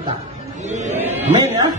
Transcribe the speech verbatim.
Amin ya.